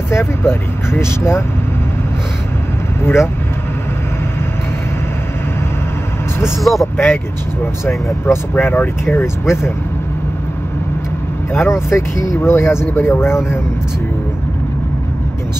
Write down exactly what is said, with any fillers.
with everybody. Krishna, Buddha. So this is all the baggage, is what I'm saying, that Russell Brand already carries with him. And I don't think he really has anybody around him to